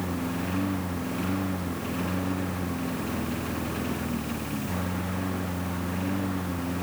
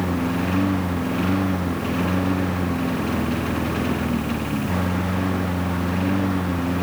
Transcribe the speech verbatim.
(no speech)